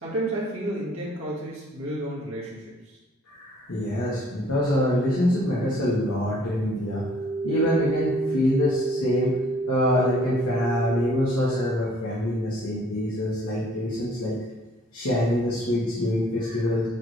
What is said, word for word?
Sometimes I feel Indian culture is built on relationships. Yes, because uh, relationship matters a lot in India. Even we can feel the same, uh, like in fa- neighbors or sort of family in the same places, like traditions like sharing the sweets during festivals